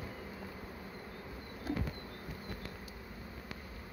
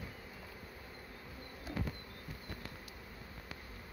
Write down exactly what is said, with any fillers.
(no speech)